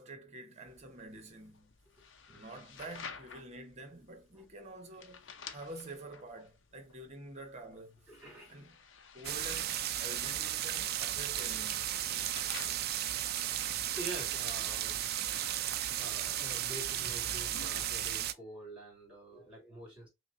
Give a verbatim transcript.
aid kit and some medicine. Not that we will need them, but we can also have a safer part, like during the travel. And cold and altitude can affect any. Yes, uh, uh, uh, basic medicines uh, getting cold and uh, like motion